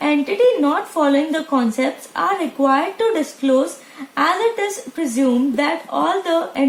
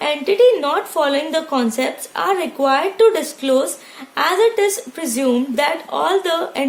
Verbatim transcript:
entity not following the concepts are required to disclose, as it is presumed that all the